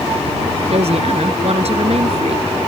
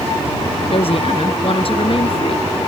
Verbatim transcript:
Is the enemy wanting to remain free?